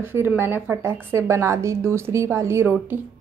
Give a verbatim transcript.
फिर मैंने फटाक से बना दी दूसरी वाली रोटी।